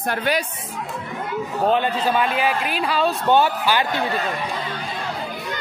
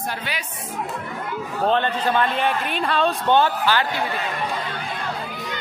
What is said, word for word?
Service ball अच्छी संभाली है, ग्रीन हाउस, बहुत आरती हुई दिखो।